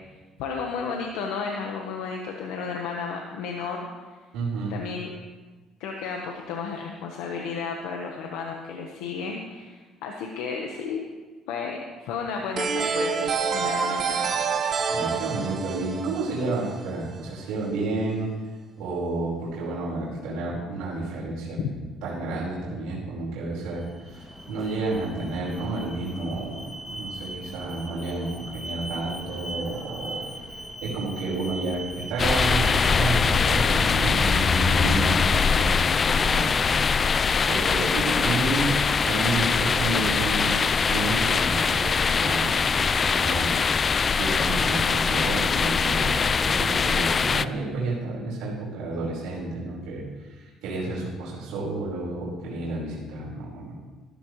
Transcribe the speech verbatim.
fue algo muy bonito, ¿no? Es algo muy bonito tener una hermana menor. Uh-huh. También creo que da un poquito más de responsabilidad para los hermanos que le siguen. Así que sí, fue, fue una buena sorpresa. ¿Cómo se llevan ustedes? O sea, ¿se llevan bien? O porque, bueno, al tener una diferencia tan grande también, como que debe ser, no llegan a tener, ¿no?, el mismo, no sé, quizá no llegan a congeniar tanto, o es como que uno ya está quería hacer sus cosas solo, quería ir a visitar, ¿no?